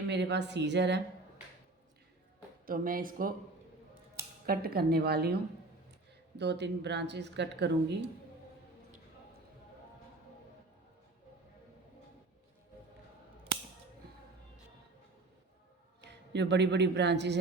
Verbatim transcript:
मेरे पास सीजर है तो मैं इसको कट करने वाली हूँ। दो तीन ब्रांचेस कट करूँगी। जो बड़ी बड़ी ब्रांचेस